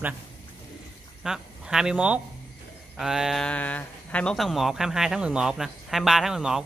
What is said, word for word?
nè. Đó, hai mươi mốt à, hai mươi mốt tháng một, hai mươi hai tháng mười một nè, hai mươi ba tháng mười một,